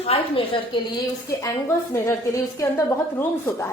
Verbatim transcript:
Height measure के लिए, उसके एंगल्स मेजर के लिए उसके अंदर बहुत रूम्स होता है।